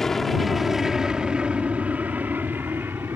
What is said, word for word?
(no speech)